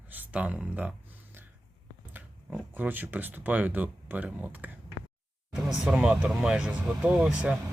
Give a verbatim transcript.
станом. Да. Ну, коротше, приступаю до перемотки. Трансформатор майже зготовився.